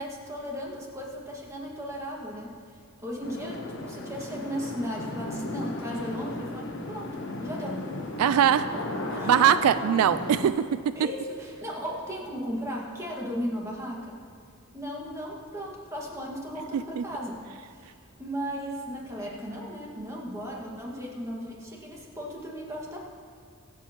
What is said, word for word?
tolerando as coisas até chegando a intolerável, né? Hoje em dia, tipo, se eu tivesse chegado na cidade e falasse, não, casa é longe, eu falo, pronto, já deu. Aham. Barraca? Não. É isso. Não, tem como comprar? Quero dormir numa barraca? Não, não, pronto, próximo ano estou voltando para casa. Mas naquela época não, né? Não, bora, vamos dar um jeito, vamos dar um jeito. Cheguei nesse ponto de dormir embaixo da